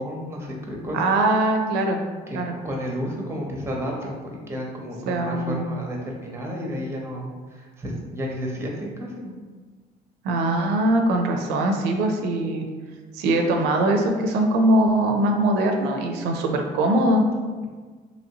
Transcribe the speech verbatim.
no sé qué cosa, Ah, claro, que claro. con el uso como que se adaptan pues, y quedan como con Se una van. forma determinada y de ahí ya no se, ya ni se sienten casi. Ah, con razón, sí, pues sí, sí he tomado esos que son como más modernos y son súper cómodos.